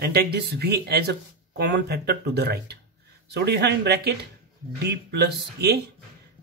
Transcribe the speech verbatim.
and take this v as a common factor to the right. So what do you have in bracket? D plus a